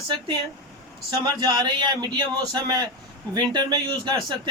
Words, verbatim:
सकते हैं। समर जा रही है, मीडियम मौसम है, विंटर में यूज़ कर सकते हैं।